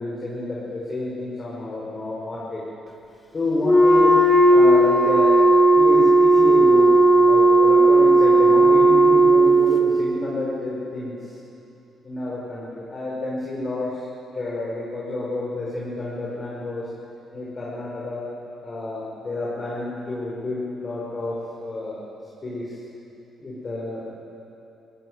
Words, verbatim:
selling that uh, same things on our uh, market. So one more uh, like uh, P S P C I board, like electronics item, how we need to move semiconductor things in our country. I can see lots uh, like also about the semiconductor nanos in Karnataka. Uh, they are planning to build lot of uh, space with uh,